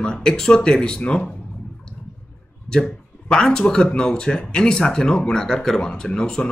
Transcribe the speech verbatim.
એકસો ત્રેવીસ નો જે પાંચ વખત નવ છે એની સાથેનો ગુણાકાર કરવાનો છે. નવસો